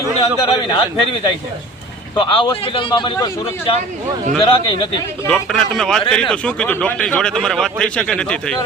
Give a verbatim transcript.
અંદર આવીને હાથ ફેરવી જાય છે તો આ હોસ્પિટલમાં અમારી કોઈ સુરક્ષા જરા કઈ નથી. ડોક્ટરને તમે વાત કરી તો શું કીધું? ડોક્ટરની જોડે તમારે વાત થઈ છે કે નથી થઈ?